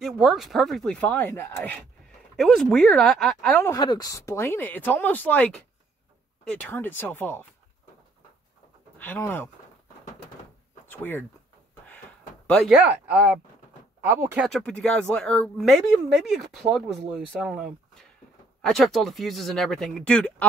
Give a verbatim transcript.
it works perfectly fine. I, it was weird. I, I, I don't know how to explain it. It's almost like it turned itself off. I don't know. It's weird. But yeah, uh, I will catch up with you guys later. Or maybe, maybe a plug was loose. I don't know. I checked all the fuses and everything. Dude,